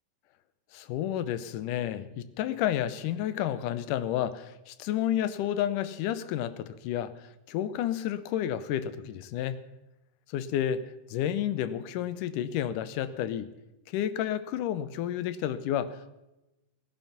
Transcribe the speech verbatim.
そうですね。一体感や信頼感を感じたのは、質問や相談がしやすくなった時や、共感する声が増えた時ですね。そして、全員で目標について意見を出し合ったり、経過や苦労も共有できた時は